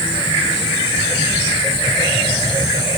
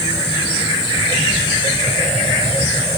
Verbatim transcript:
(no speech)